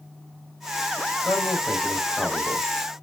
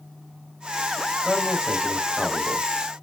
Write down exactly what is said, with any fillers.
I don't think it's probable.